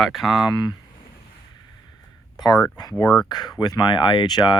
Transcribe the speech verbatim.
dot com part work with my I H I.